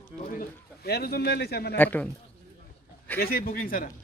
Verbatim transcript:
এর জন্য লেছে মানে একটা বেশি বুকিং ছাড়া